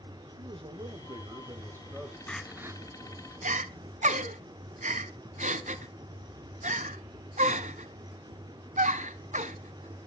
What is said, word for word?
She was a little bigger than the present.